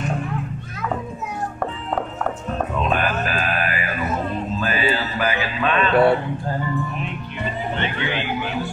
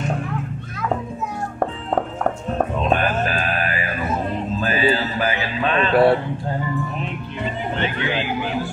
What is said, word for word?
Oh, that I had an old man back in my hometown. Thank you. Thank you.